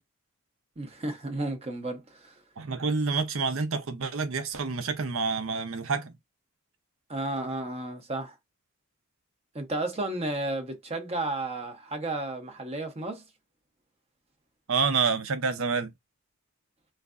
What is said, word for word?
ممكن برضه. احنا كل ماتش مع الانتر خد بالك بيحصل مشاكل مع, مع من الحكم. اه اه اه صح. انت اصلا آه، بتشجع حاجة محلية في مصر؟ اه انا بشجع الزمالك.